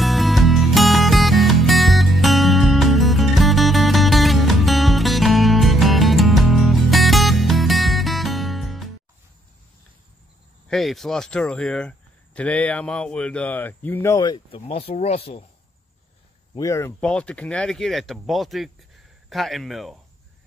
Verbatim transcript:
Hey, it's Lost Turtle here. Today I'm out with, uh, you know it, the Muscle Russell. We are in Baltic, Connecticut at the Baltic Cotton Mill.